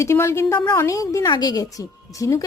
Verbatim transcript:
City মল কিন্তু আমরা অনেক দিন আগে গেছি। ঝিনুকে